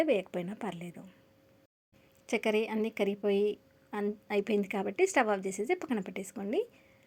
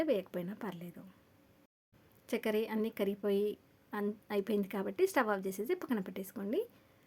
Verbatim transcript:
వేయకపోయినా పర్లేదు. చక్కెర అన్నీ కరిగిపోయి అన్ అయిపోయింది కాబట్టి స్టవ్ ఆఫ్ చేసేసి పక్కన పెట్టేసుకోండి.